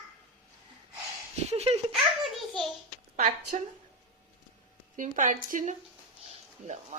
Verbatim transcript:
পারছো না তুমি পারছো না